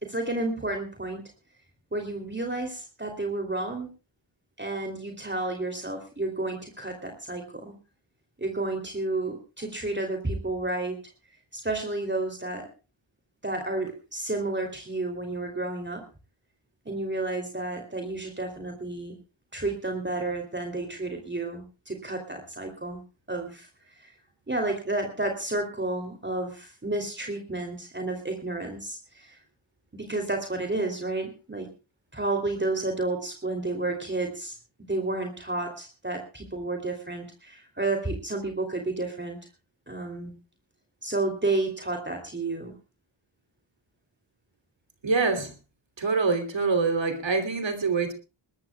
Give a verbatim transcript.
it's like an important point where you realize that they were wrong and you tell yourself you're going to cut that cycle. You're going to to treat other people right, especially those that that are similar to you when you were growing up, and you realize that that you should definitely treat them better than they treated you to cut that cycle of yeah like that that circle of mistreatment and of ignorance, because that's what it is, right? Like probably those adults when they were kids, they weren't taught that people were different, or that pe- some people could be different, um, so they taught that to you. Yes, totally, totally. Like I think that's a way